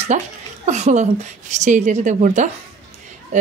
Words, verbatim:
Allah'ım, çiçeğleri de burada.